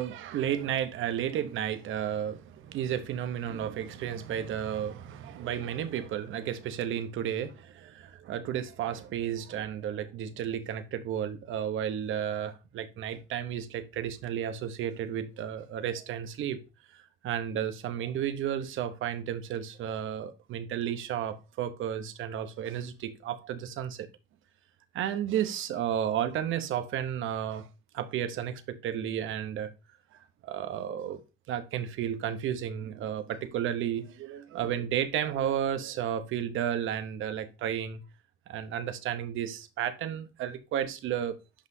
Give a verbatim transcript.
late night uh, late at night uh, is a phenomenon of experience by the by many people, like especially in today uh, today's fast paced and uh, like digitally connected world, uh, while uh, like nighttime is like traditionally associated with uh, rest and sleep, and uh, some individuals uh, find themselves uh, mentally sharp, focused, and also energetic after the sunset. And this uh, alternates often uh, appears unexpectedly, and uh, uh, that can feel confusing, uh, particularly uh, when daytime hours uh, feel dull and uh, like trying. And understanding this pattern uh, requires le-